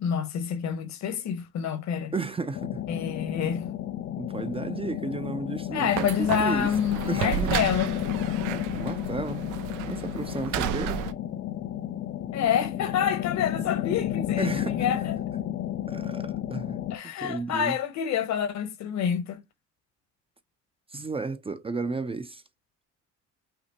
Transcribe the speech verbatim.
Nossa, esse aqui é muito específico. Não, pera. É... Não pode dar dica de nome de Ah, instrumento. É pode usar difícil. um martelo. Martelo. Essa profissão é um pedreiro? É. Ai, tá vendo? Eu sabia que você ia adivinhar. Ah, Entendi. eu não queria falar um instrumento. Certo, agora é minha vez.